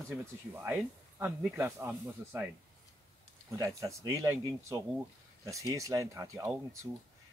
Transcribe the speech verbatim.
Sie mit sich überein, am Niklasabend muss es sein. Und als das Rehlein ging zur Ruhe, das Häslein tat die Augen zu,